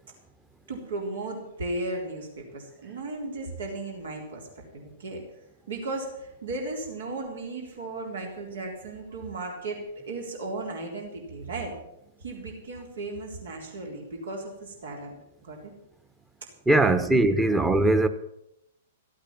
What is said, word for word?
to promote their newspapers. Now I'm just telling in my perspective, okay? Because there is no need for Michael Jackson to market his own identity, right? He became famous naturally because of his talent. Got it? Yeah, see, it is always a